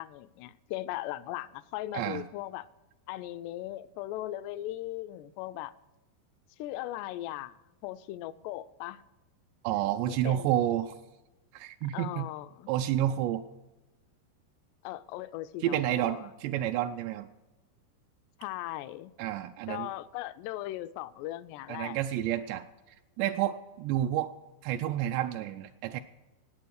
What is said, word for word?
อย่างเงี้ยเพียงแต่หลังๆค่อยมาดูพวกแบบอนิเมะโซโล่เลเวลลิ่งพวกแบบชื่ออะไรอ่ะโฮชิโนโกะปะอ๋อโฮชิโนโคเออโอชิโนโคเออโอโอชิที่เป็นไอโนโกดอละที่เป็นไอดอลใช่ไหมครับใช่อ่าอันก็นั้นก็ดูอยู่สองเรื่องเนี้ยแหละอันนั้นก็ซีเรียสจัดได้พวกดูพวกไททงไททันอะไรแอทแทก